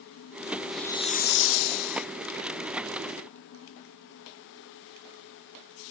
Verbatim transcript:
(no speech)